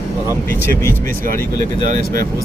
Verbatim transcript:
और हम पीछे बीच में इस गाड़ी को लेकर जा रहे हैं इस महफूज